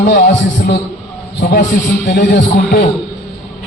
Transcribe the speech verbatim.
ఆశీస్సులు శుభాశీస్సులు తెలియజేసుకుంటూ